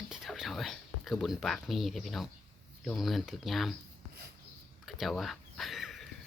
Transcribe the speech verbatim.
ที่เท่าพี่น้องเอ้ยคือบุญปากมีเถอะพี่น้องลงเงินถึกยามก็จะว่า